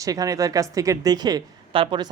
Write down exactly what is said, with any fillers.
সেখানে তার কাছ থেকে দেখে তারপরে